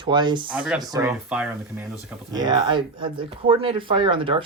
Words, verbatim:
twice. I forgot to coordinate so. fire on the commandos a couple times. Yeah, I uh, the coordinated fire on the Dark